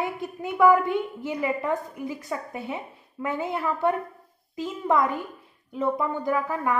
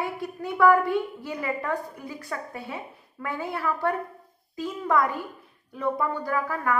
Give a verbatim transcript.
कितनी बार भी ये लेटर्स लिख सकते हैं। मैंने यहाँ पर तीन बारी लोपामुद्रा का नाम